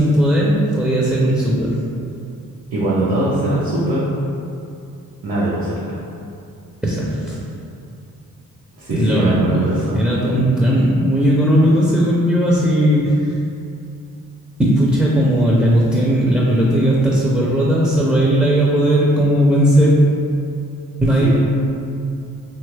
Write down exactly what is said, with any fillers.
sin poder podía ser un súper. Y cuando todos eran súper, nadie lo sabía. Exacto. Sí, sí, lo, era un plan muy económico según yo, así. Y pucha, como la cuestión, la pelota iba a estar súper rota, solo él la iba a poder como vencer. Nadie.